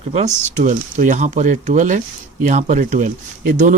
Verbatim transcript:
आपके पास ट्वेल्व, तो यहाँ पर ये ट्वेल्व है, यहाँ पर ये ट्वेल्व, ये दोनों